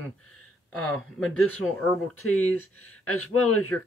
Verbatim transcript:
uh, medicinal herbal teas, as well as your